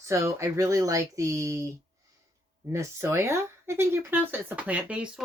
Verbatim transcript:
So I really like the Nasoya, I think you pronounce it. It's a plant-based one.